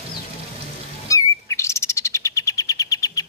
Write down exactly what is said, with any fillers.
(no speech)